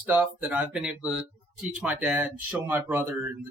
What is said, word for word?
stuff that I've been able to teach my dad, show my brother, and the